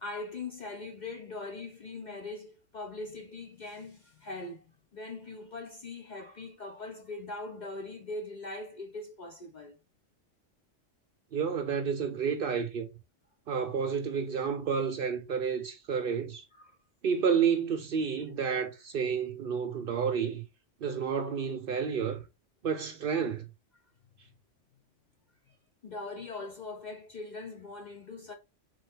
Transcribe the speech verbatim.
I think celebrate dowry-free marriage publicity can help. When people see happy couples without dowry, they realize it is possible. Yeah, that is a great idea. Uh, positive examples encourage courage. People need to see that saying no to dowry does not mean failure, but strength. Dowry also affects children born into such.